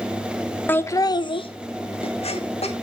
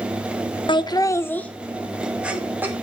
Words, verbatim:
Bike lo easy.